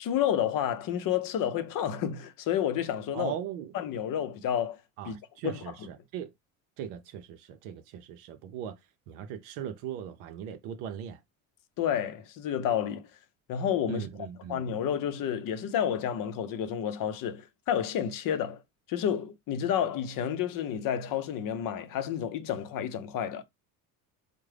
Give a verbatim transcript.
猪肉的话，听说吃了会胖，所以我就想说，那我哦，换牛肉比较比啊，较不确实胖。是这这个确实是这个确实是，不过你要是吃了猪肉的话，你得多锻炼。对，是这个道理。然后我们现嗯在的话，嗯嗯，牛肉就是也是在我家门口这个中国超市，它有现切的，就是你知道以前就是你在超市里面买，它是那种一整块一整块的。